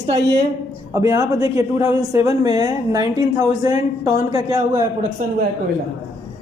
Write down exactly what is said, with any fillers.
आइए अब यहाँ पर देखिए दो हज़ार सात में उन्नीस हज़ार टन का क्या हुआ है, प्रोडक्शन हुआ है कोयला।